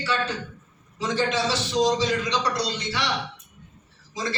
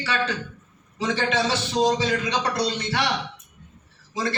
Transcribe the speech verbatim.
cut, उनके time में सौ रुपये लीटर का पेट्रोल नहीं था, उनके